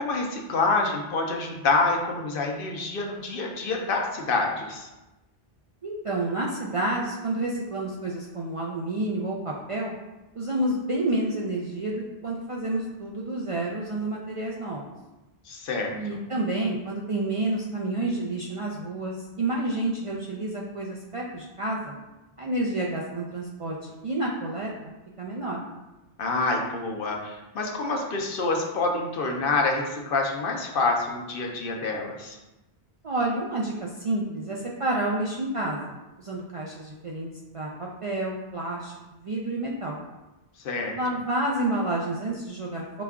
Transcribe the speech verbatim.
Como a reciclagem pode ajudar a economizar energia no dia a dia das cidades? Então, nas cidades, quando reciclamos coisas como alumínio ou papel, usamos bem menos energia do que quando fazemos tudo do zero usando materiais novos. E Certo. também, quando tem menos caminhões de lixo nas ruas e mais gente reutiliza coisas perto de casa, a energia gasta no transporte e na coleta fica menor. Ai, boa. Mas como as pessoas podem tornar a reciclagem mais fácil no dia a dia delas? Olha, uma dica simples é separar o lixo em casa, usando caixas diferentes para papel, plástico, vidro e metal. Certo. Lavar as embalagens antes de jogar